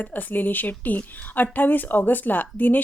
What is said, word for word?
असलेली शेट्टी अठ्ठावीस ऑगस्टला दिनेश